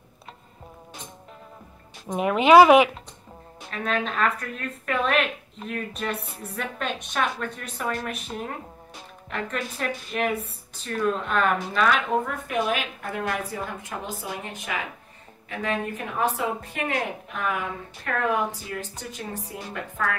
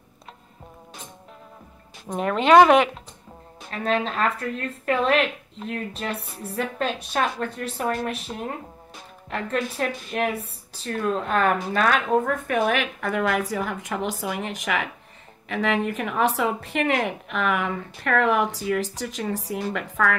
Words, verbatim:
And there we have it. And then after you fill it, you just zip it shut with your sewing machine. A good tip is to um, not overfill it, otherwise you'll have trouble sewing it shut. And then you can also pin it um, parallel to your stitching seam, but far